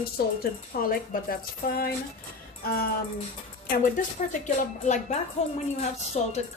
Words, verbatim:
salted pollock, but that's fine. Um, and with this particular, like back home when you have salted